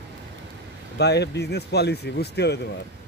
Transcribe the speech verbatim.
ভাই business policy বুঝতে হবে তোমার।